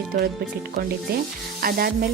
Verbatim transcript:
ತೊಳೆದ್ಬಿಟ್ಟು ಇಟ್ಕೊಂಡಿದ್ದೆ. ಅದಾದಮೇಲೆ